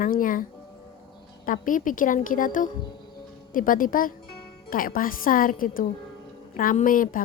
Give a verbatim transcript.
orangnya. Tapi pikiran kita tuh tiba-tiba kayak pasar gitu, rame banget.